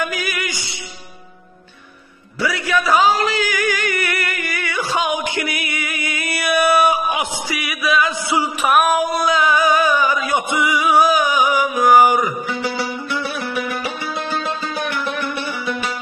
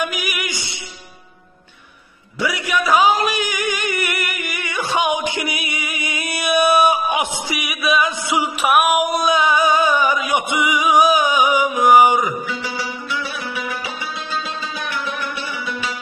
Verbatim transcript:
Brigadali halkini ostida sultonlar yotir.